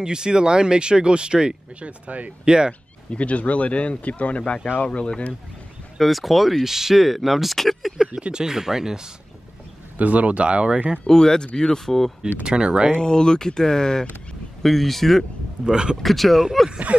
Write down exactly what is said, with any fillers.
You see the line, make sure it goes straight. Make sure it's tight. Yeah. You could just reel it in, keep throwing it back out, reel it in. Yo, this quality is shit. No, I'm just kidding. You can change the brightness. This little dial right here. Ooh, that's beautiful. You turn it right. Oh, look at that. Look, you see that? Bro, good job.